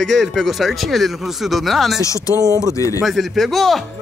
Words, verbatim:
Peguei, ele pegou certinho, ele não conseguiu dominar, né? Você chutou no ombro dele. Mas ele pegou.